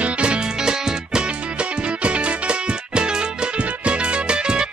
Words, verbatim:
(no speech)